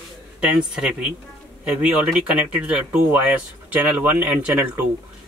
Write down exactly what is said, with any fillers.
TENS therapy. We already connected the two wires, channel one and channel two.